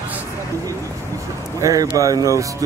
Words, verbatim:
Everybody knows